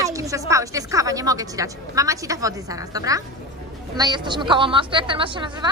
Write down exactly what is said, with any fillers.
Przespałeś, to jest kawa, nie mogę ci dać. Mama ci da wody zaraz, dobra? No i jesteśmy koło mostu. Jak ten most się nazywa?